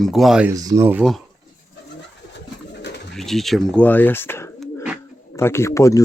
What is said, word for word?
Mgła jest znowu. Widzicie, mgła jest. Takich podniósł